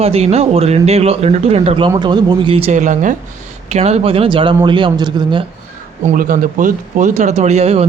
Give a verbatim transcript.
பார்த்திங்கன்னா ஒரு ரெண்டே கிலோ ரெண்டு டு ரெண்டரை கிலோமீட்டர் வந்து பூமிக்கு ரீச் ஆகிடலாங்க. கிணறு பார்த்திங்கன்னா ஜடமூலையிலே அமைஞ்சிருக்குதுங்க. உங்களுக்கு அந்த பொது பொது தடத்து வழியாகவே வந்து